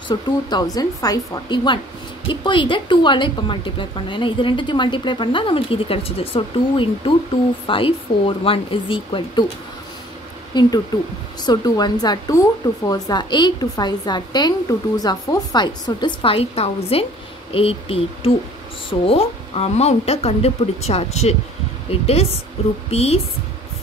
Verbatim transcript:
So two thousand five forty one. இப்போ இதை டூவால் இப்போ மல்டிப்ளை பண்ணணும். ஏன்னா இது ரெண்டுத்தையும் மல்டிப்ளை பண்ணால் நம்மளுக்கு இது கிடச்சிது. So two into two five four one is equal to into two. So two ones are two, two fours are eight, two fives are ten, two twos are four, five. So it is five thousand eighty-two. So amount kandupidichachu. It is rupees